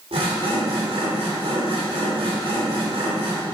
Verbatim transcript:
(no speech)